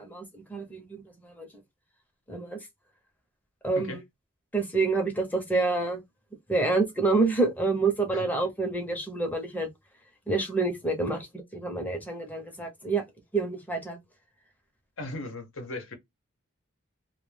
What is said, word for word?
damals im Kader für die Jugendnationalmannschaft damals. Ähm, okay. Deswegen habe ich das doch sehr, sehr ernst genommen, äh, musste aber leider aufhören wegen der Schule, weil ich halt in der Schule nichts mehr gemacht habe. Deswegen haben meine Eltern dann gesagt, so ja, hier und nicht weiter. Das ist echt